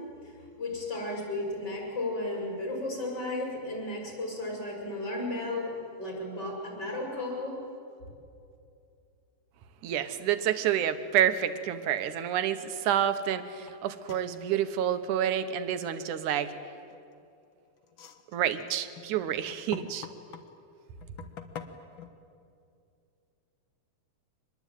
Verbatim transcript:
which starts with Neko and Beautiful Sunlight, and Mexico starts like an alarm bell, like a, a battle call. Yes, that's actually a perfect comparison. One is soft and, of course, beautiful, poetic, and this one is just like rage, pure rage.